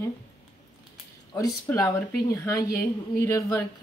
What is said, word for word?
और इस फ्लावर पे यहाँ ये मिरर वर्क